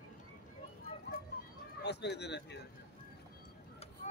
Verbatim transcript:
पास में किधर है?